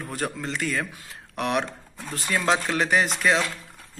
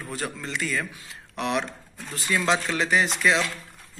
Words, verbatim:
हो जा मिलती है। और दूसरी हम बात कर लेते हैं इसके अब